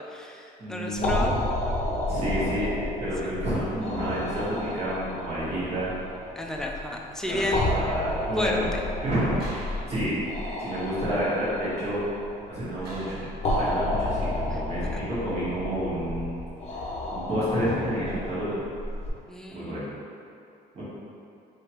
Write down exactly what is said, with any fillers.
Non lo so. Sì, sì, credo che sia una regione che ha un paese. È un elefante. Sí, bien. Fuerte. Sí, si me gusta, de hecho, hace no mucho, hace no mucho, sí, como mes y pico comí como un, un postre con el helado muy bueno. Muy